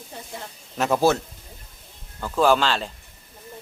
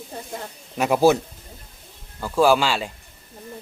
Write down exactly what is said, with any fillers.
นักกระปุ่นเอาคือเอามาเลย